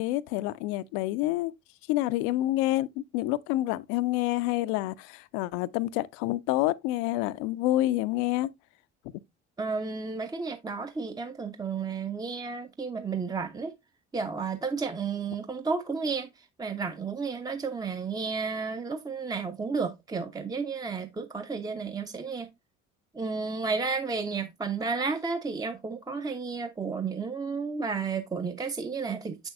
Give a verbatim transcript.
Cái thể loại nhạc đấy thế khi nào thì em nghe, những lúc em rảnh em nghe hay là ờ, tâm trạng không tốt nghe hay là em vui thì em nghe? Ờm, mấy cái nhạc đó thì em thường thường là nghe khi mà mình rảnh ấy, kiểu à, tâm trạng không tốt cũng nghe, mà rảnh cũng nghe, nói chung là nghe lúc nào cũng được, kiểu cảm giác như là cứ có thời gian này em sẽ nghe. Ừm, ngoài ra về nhạc phần ballad á, thì em cũng có hay nghe của những bài của những ca sĩ như là Thịnh